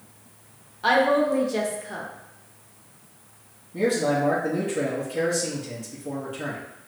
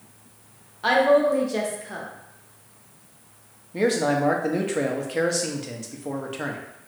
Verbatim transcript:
I've only just come. Mears and I marked the new trail with kerosene tints before returning.